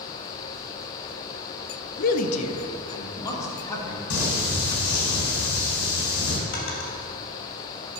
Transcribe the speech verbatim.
Really, dear, I must have you.